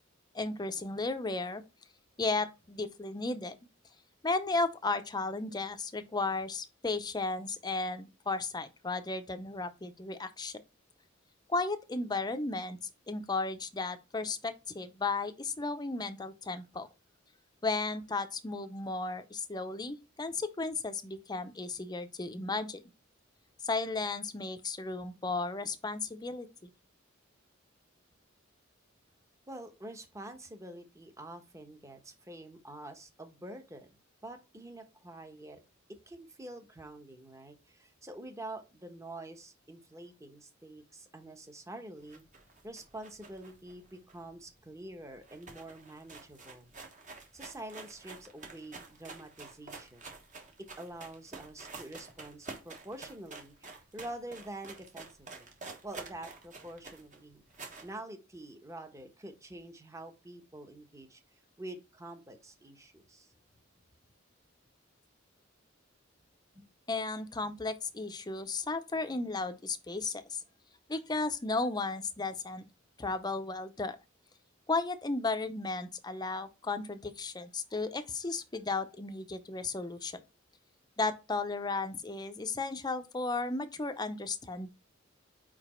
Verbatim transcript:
increasingly rare, yet deeply needed. Many of our challenges requires patience and foresight rather than rapid reaction. Quiet environments encourage that perspective by slowing mental tempo. When thoughts move more slowly, consequences become easier to imagine. Silence makes room for responsibility. Well, responsibility often gets framed as a burden, but in a quiet, it can feel grounding, right? So, without the noise inflating stakes unnecessarily, responsibility becomes clearer and more manageable. So, silence strips away dramatization. It allows us to respond proportionally rather than defensively. Well, that proportionally Personality, rather, could change how people engage with complex issues. And complex issues suffer in loud spaces because no one doesn't travel well there. Quiet environments allow contradictions to exist without immediate resolution. That tolerance is essential for mature understanding.